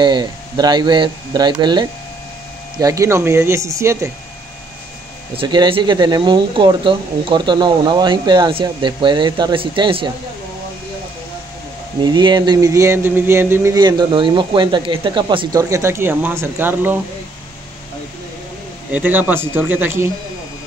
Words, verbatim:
eh, driver, driver L E D, y aquí nos mide diecisiete. Eso quiere decir que tenemos un corto, un corto no, una baja impedancia después de esta resistencia. Midiendo y midiendo y midiendo y midiendo, nos dimos cuenta que este capacitor que está aquí, vamos a acercarlo, este capacitor que está aquí,